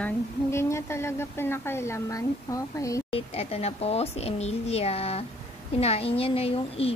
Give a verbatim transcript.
Hindi niya talaga pinakailaman. Okay. Ito na po si Emilia. Hinain niya na yung